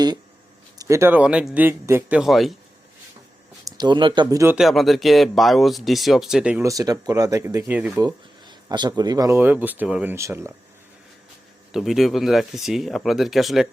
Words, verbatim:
এটার অনেক দিক দেখতে হয়, তো অন্য একটা ভিডিওতে আপনাদেরকে বায়োস ডিসি অফসেট এগুলো সেট আপ করা দেখিয়ে দিব, আশা করি ভালোভাবে বুঝতে পারবেন ইনশাল্লাহ। তো ভিডিও পর্যন্ত রাখতেছি, আপনাদেরকে আসলে